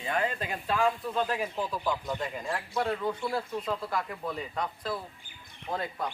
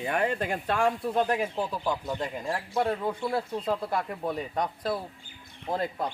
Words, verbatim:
এই দেখেন চাম চোষা দেখেন কত পাতলা, দেখেন একবারে রসুনের চোষা তো কাকে বলে তার চেয়েও অনেক পাতলা।